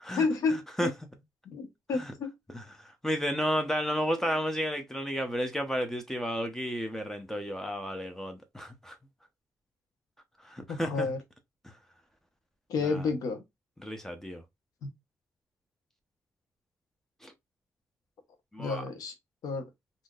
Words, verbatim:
Me dice, no, tal, no me gusta la música electrónica, pero es que apareció Steve Aoki y me rentó yo. Ah, vale, God. Joder, qué Nah, épico. risa, tío. Ya Buah. ves. Thor.